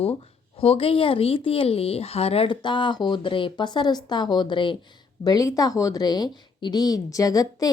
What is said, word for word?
ಹೊಗೆಯ ರೀತಿಯಲ್ಲಿ ಹರಡ್ತಾ ಹೋದರೆ, ಪಸರಿಸ್ತಾ ಹೋದರೆ, ಬೆಳೀತಾ ಹೋದರೆ ಇಡೀ ಜಗತ್ತೇ